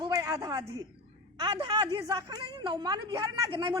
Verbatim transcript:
आधा आधी आधा आधी जाखांनायनि उनाव मानो बिहार नागिरनायमोन